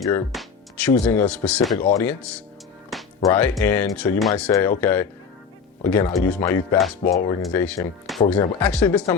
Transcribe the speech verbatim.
you're choosing a specific audience, right? And so you might say, okay, again, I'll use my youth basketball organization, for example. Actually, this time